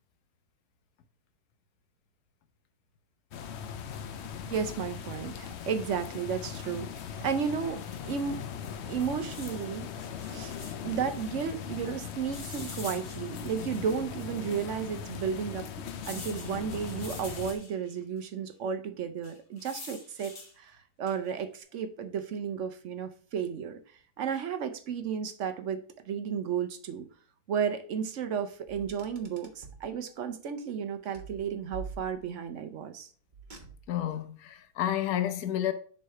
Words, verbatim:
Yes, my friend. Exactly, that's true. And you know, em- emotionally, that guilt, you know, sneaks in quietly. Like you don't even realize it's building up until one day you avoid the resolutions altogether just to accept or escape the feeling of, you know, failure. And I have experienced that with reading goals too, where instead of enjoying books, I was constantly, you know, calculating how far behind I was. Oh, I had a similar